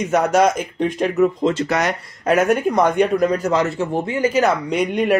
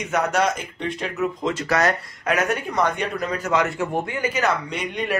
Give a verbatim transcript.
ज्यादा एक twisted group हो चुका है। एंड ऐसा नहीं कि माजिया टूर्नामेंट से बाहर हो चुका है, वो भी है, लेकिन मेनली